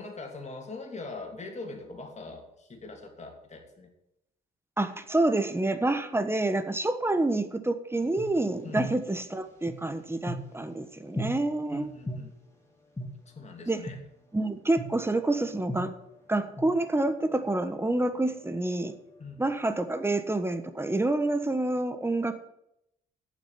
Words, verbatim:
なんかその、その時はベートーベンとかバッハ弾いてらっしゃったみたいですね。あ、そうですね。バッハで、なんかショパンに行く時に挫うん。折したっていう感じだったんですよね。うんうんうん。そうなんですで、ね。うん、結構それこそそのが学校に通ってた頃の音楽室に、うん。バッハとかベートーベンとかいろんなその音楽